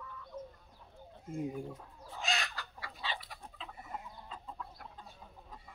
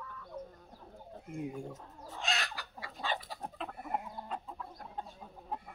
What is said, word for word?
देखो